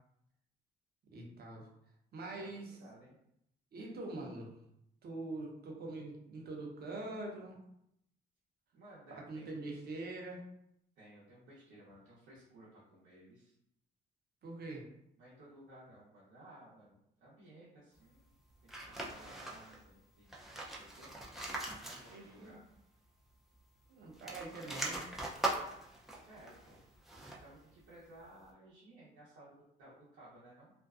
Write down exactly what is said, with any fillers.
e tal. Mas e tu, mano? Tu, tu come em todo canto, Mano, tá comendo depende. besteira. Tenho, eu tenho besteira, mano. Eu tenho frescura pra comer, viu? Por quê? Não é em todo lugar, não, mano. Ah, mano, ambiente assim. Tem que comer bastante, tem que ter comida em todo lugar. Não tá entendendo. É, pô. Temos que prezar a higiene, a saúde do, da- do cabo, né, não?